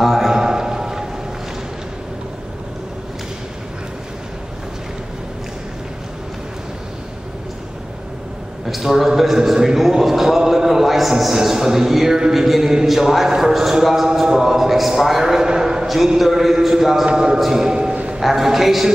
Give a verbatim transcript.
I Next order of business, renewal of club liquor licenses for the year beginning July first, two thousand twelve, expiring June thirtieth, two thousand thirteen. Applications